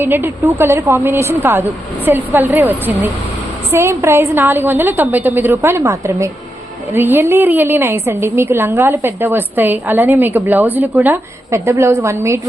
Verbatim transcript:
ఏంటంటే two colour combination కాదు, self కలరే వచ్చింది. సేమ్ ప్రైస్ నాలుగు వందల తొంభై తొమ్మిది రూపాయలు మాత్రమే. రియల్లీ రియల్లీ నైస్ అండి. మీకు లంగాలు పెద్ద వస్తాయి, అలానే మీకు బ్లౌజులు కూడా పెద్ద బ్లౌజ్ వన్ మీటర్